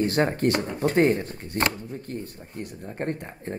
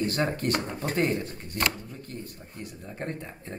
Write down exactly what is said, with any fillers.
Chiesa, la Chiesa del potere, perché esistono due chiese, la Chiesa della carità e la